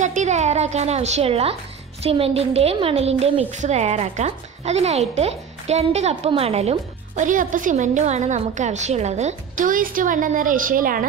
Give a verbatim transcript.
ചട്ടി തയ്യാറാക്കാൻ ആവശ്യമുള്ള സിമെൻറ്റിൻ്റെയും മണലിൻ്റെയും മിക്സ് തയ്യാറാക്കാം. അതിനായിട്ട് രണ്ട് കപ്പ് മണലും ഒരു കപ്പ് സിമെൻറ്റുമാണ് നമുക്ക് ആവശ്യമുള്ളത്. ടു ഈസ്റ്റ് വൺ എന്ന റേഷ്യോയിലാണ്